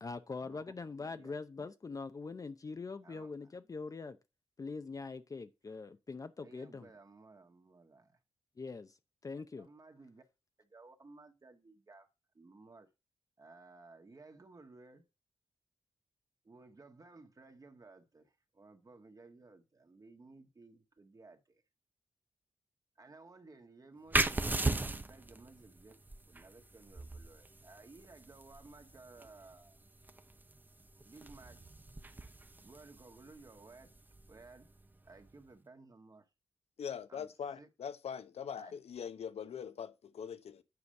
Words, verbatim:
a kor ba ka dang ba dress bus ku no ko wen en chirio pio wen cha pio riak please nyai ke pinga to ke dong yes thank you Mama jadi jam, mama. Ah, ya kebetulan, orang Jepun pelajar orang pelajar bini pi kediate. Anak orang dia mau pelajar macam je, nak cakap berbaloi. Ah, ini aja orang macam big mat, buat kau kalau jawab, buat, aku berpan nomor. Yeah, that's fine. That's fine. Taban, yeah, in the balwell part because they can